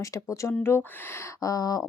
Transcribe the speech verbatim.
মানুষটা প্রচণ্ড আ